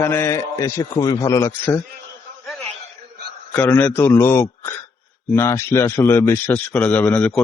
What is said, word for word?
এখানে এসে খুবই ভালো লাগছে, কারণ এত লোক না আসলে আসলে বিশ্বাস করা যাবে না যে